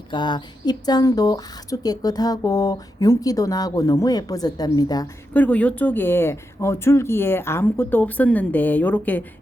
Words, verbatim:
보니까 입장도 아주 깨끗하고 윤기도 나고 너무 예뻐졌답니다. 그리고 이쪽에 어, 줄기에 아무것도 없었는데 요렇게